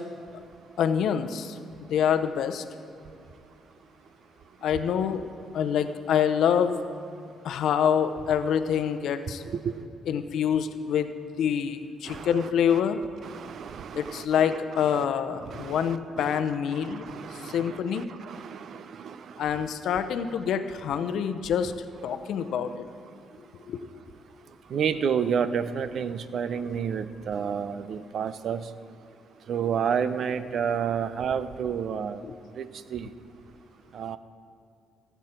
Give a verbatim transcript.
Onions, they are the best. I know, uh, like, I love how everything gets infused with the chicken flavor. It's like a one pan meal symphony. I am starting to get hungry just talking about it. Me too. You're definitely inspiring me with uh, the pastas. Through I might uh, have to uh, ditch the uh,